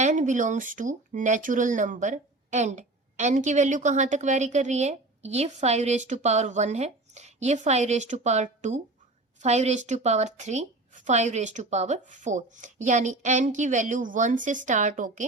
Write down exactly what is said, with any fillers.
n belongs to natural number and n की value कहाँ तक वेरी कर रही है, ये five raise to power one है, ये five raise to power to, five raise to power three, five raise to power four, यानी n की वैल्यू वन से स्टार्ट होके